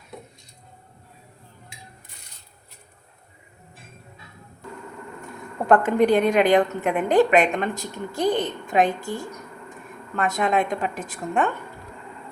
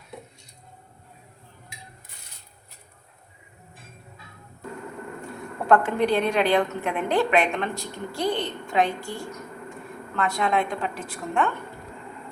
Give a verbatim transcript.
ఒక పక్కన బిర్యానీ రెడీ అవుతుంది కదండి. ఇప్పుడైతే మనం చికెన్కి ఫ్రైకి మసాలా అయితే పట్టించుకుందాం.